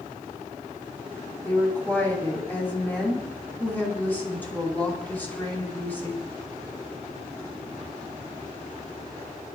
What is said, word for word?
They were quieted as men who have listened to a lofty strain of music.